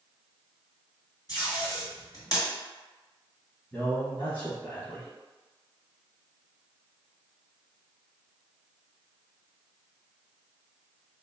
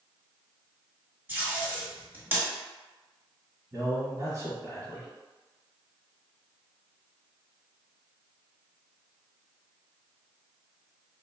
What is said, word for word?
No, not so badly.